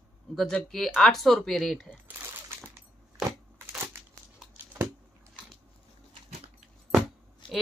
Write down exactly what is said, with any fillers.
गजब के आठ सौ रुपये रेट है।